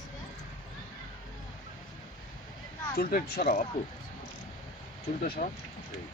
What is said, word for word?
চুলটা একটু সরাও আপু, চুলটা সরাও।